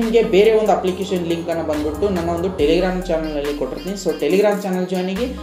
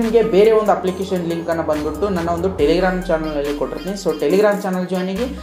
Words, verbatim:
ನಿಮಗೆ ಬೇರೆ ಒಂದು ಅಪ್ಲಿಕೇಶನ್ ಲಿಂಕ್ ಅನ್ನು ಬಂದ್ಬಿಟ್ಟು ನನ್ನ ಒಂದು ಟೆಲಿಗ್ರಾಮ್ ಚಾನಲ್ ಅಲ್ಲಿ ಕೊಟ್ಟಿರ್ತೀನಿ. ಸೊ ಟೆಲಿಗ್ರಾಮ್ ಚಾನಲ್ ಜಾಯ್ನ್ ಆಗಿ